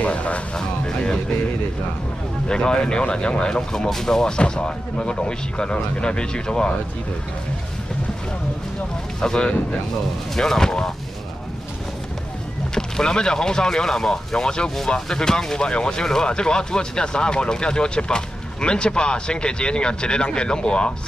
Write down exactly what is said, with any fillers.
你看你可能因為攏佢冇佢俾我殺晒，咁啊個浪費時間啦，原來俾少咗啊！啊佢牛腩冇啊？本來咪就紅燒牛腩喎，用我小牛吧，即係皮包牛吧，用我小牛啊！即係我煮咗一隻三十個，兩隻煮咗七百，唔免七百，星期幾先啊？一個人計攏無啊？